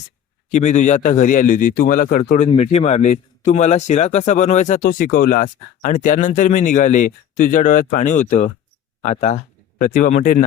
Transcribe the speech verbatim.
की मी तुझ्या आता घरी आली होती, तू मला कडकडून मिठी मारलीस, तू मला शिरा कसा बनवायचा तो शिकवलास आणि त्यानंतर मी निघाले, तुझ्या डोळ्यात पाणी होतं. आता प्रतिभा म्हणते